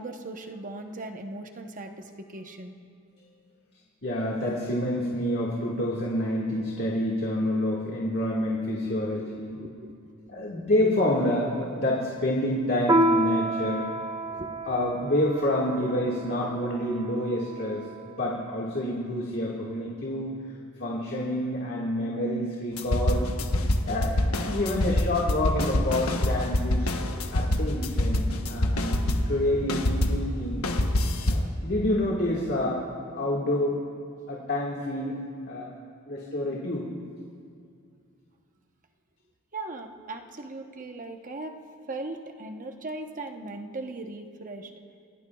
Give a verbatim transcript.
social bonds and emotional satisfaction. Yeah, that reminds me of two thousand nineteen study Journal of Environment Physiology. Uh, they found uh, that spending time in nature uh, away from device not only lowers stress but also improves your cognitive functioning and memories recall. Uh, Even a short walk in the park can boost attention and creativity thinking. Did you notice uh, outdoor uh, time feel uh, restorative? Yeah, absolutely. Like I have felt energized and mentally refreshed.